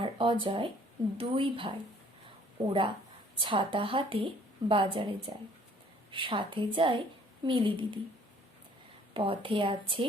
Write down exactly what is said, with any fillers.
আর অজয় দুই ভাই। ওরা ছাতা হাতে বাজারে যায়, সাথে যায় মিলি দিদি। পথে আছে